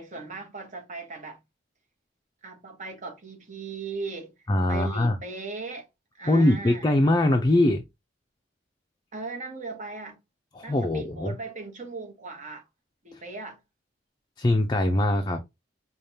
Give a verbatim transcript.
ส่วนมากปอจะไปแต่แบบอ่าปอไปเกาะพีพีอ่ไปหลีาเป๊ะอ่าโอ้หลีไปไกลมากนะพี่เออนั่งเรือไปอ่ะโอ้นั่โงสปีดโบ๊ทหไปเป็นชั่วโมงกว่าอะหลีเป๊ะอ่ะจริงไกลมากครับ